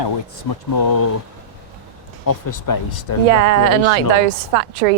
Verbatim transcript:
Now it's much more office based and yeah, and like those factories.